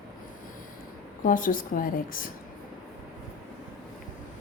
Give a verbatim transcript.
cos square x.